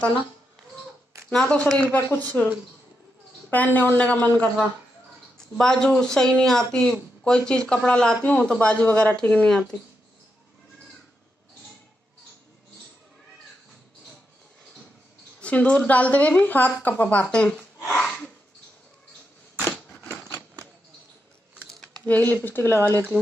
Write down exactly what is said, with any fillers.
था ना ना तो शरीर पे कुछ पहनने ओढ़ने का मन कर रहा, बाजू सही नहीं आती, कोई चीज़ कपड़ा लाती हूँ तो बाजू वगैरह ठीक नहीं आती। सिंदूर डालते हुए भी हाथ कपकपाते हैं। यही लिपस्टिक लगा लेती हूँ।